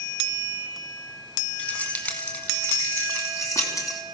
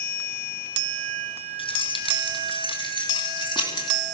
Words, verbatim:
(no speech)